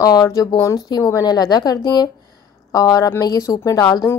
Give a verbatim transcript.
और जो बोन्स थी वो मैंने अलग कर दी हैं और अब मैं ये सूप में डाल दूँगी।